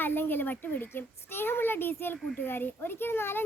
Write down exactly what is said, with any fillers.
അല്ലെങ്കിൽ വട്ട് പിടിക്കും. സ്നേഹമുള്ള ഡി സി എൽ കൂട്ടുകാരെ, ഒരിക്കലും നാലാം